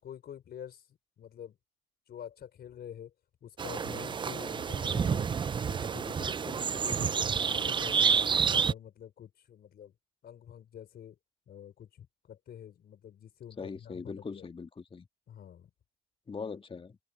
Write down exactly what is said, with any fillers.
कोई कोई प्लेयर्स मतलब जो अच्छा खेल रहे हैं उसका और मतलब कुछ मतलब अंग भंग जैसे अ, कुछ करते हैं मतलब जिससे उनका सही ध्यान सही भटक बिल्कुल सही जाए। बिल्कुल सही। हाँ। बहुत अच्छा है।